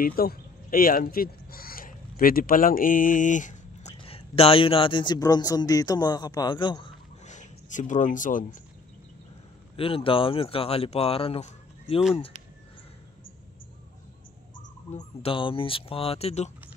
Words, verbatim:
Dito. Ayan, fit. Pwede palang i-dayo natin si Bronson dito, mga kapagaw. Si Bronson. Yun, ang dami. Nagkakaliparan, no. Yun. Daming spotted, oh.